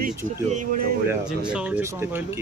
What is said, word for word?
ଜୁଡିଓ ଯୋଉଭଳିଆ ଡ୍ରେସ୍ ଦେଖିକି